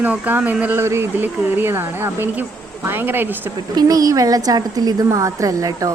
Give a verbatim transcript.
നോക്കാം എന്നുള്ള ഒരു ഇതിൽ കയറിയതാണ്. അപ്പോൾ എനിക്ക് ഭയങ്കരമായിട്ട് ഇഷ്ടപ്പെട്ടു. പിന്നെ ഈ വെള്ളച്ചാട്ടത്തിൽ ഇത് മാത്രമല്ല കേട്ടോ,